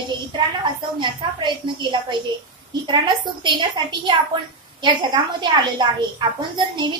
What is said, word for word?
इतरांना हसवण्याचा प्रयत्न केला पाहिजे. इतरांना सुख देण्यासाठीही आपण या जगामध्ये आलेलो आहे. आपण जर नेहमी